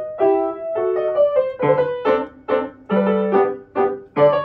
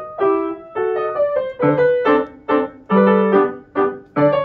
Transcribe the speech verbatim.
(no speech)